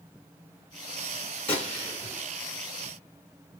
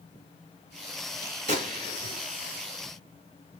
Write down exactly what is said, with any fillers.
(no speech)